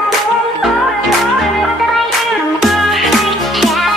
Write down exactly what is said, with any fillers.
(no speech)